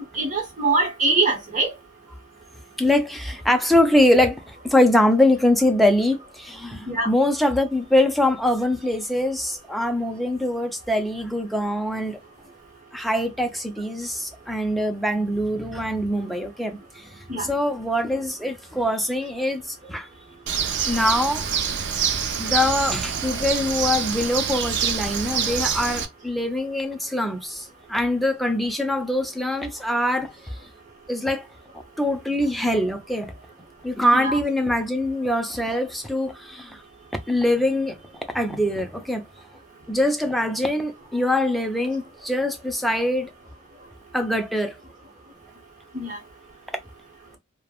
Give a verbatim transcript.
in the small areas, right? Like, absolutely. Like, for example, you can see Delhi. Yeah. Most of the people from urban places are moving towards Delhi, Gurgaon, and high tech cities, and uh, Bangalore and Mumbai. Okay, Yeah. so what is it causing? It's now the people who are below poverty line, no, they are living in slums, and the condition of those slums are is like totally hell. Okay, you can't Yeah. even imagine yourselves to living at there. Okay, just imagine you are living just beside a gutter. Yeah.